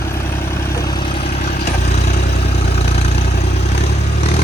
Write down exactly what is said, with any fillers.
(no speech)